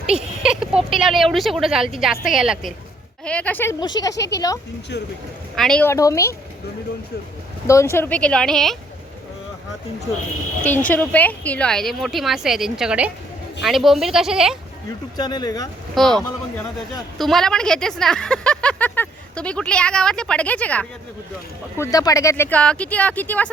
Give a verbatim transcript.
पोपटी लावले एवढीशे कुठं चालती, जास्त घ्यायला लागतील. हे कसे मुशी कसे किलो? तीनशे रुपये. आणि ढोमी दोनशे रुपये किलो. आणि हे तीनशे रुपये तीनशे रुपये किलो आहे. ते मोठी मासे आहे त्यांच्याकडे. आणि बोंबील कसे आहे? युट्यूब चॅनल आहे का? हो. आम्हाला पण घ्या ना त्याच्यात. तुम्हाला पण घेतेस ना. तुम्ही कुठले या गावातले पडग्याचे का? खुद्द पडग्यातले. किती किती वाजता